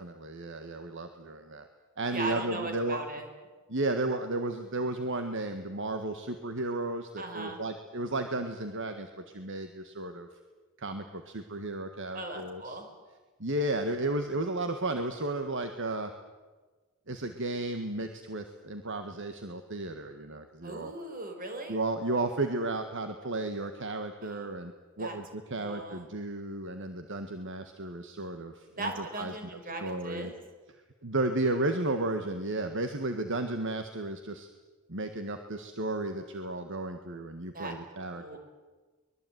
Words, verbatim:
Definitely, yeah, yeah, we loved doing that. And Yeah, the I don't know other much there were about it. yeah, there were there was there was one named Marvel Superheroes that it was Uh-huh. like it was like Dungeons& and Dragons, but you made your sort of comic book superhero Oh, that's characters. cool. Yeah, it it was it was a lot of fun. It was sort of like, uh it's a game mixed with improvisational theater, you know, 'cause you all Ooh, you really? all you all figure out how to play your character and what would That's the character cool. do, and then the dungeon master is sort of That's what improvising Dungeons& a and Dragons story. is? The the original version, yeah, basically the dungeon master is just making up this story that you're all going through, and you play That's the character. cool.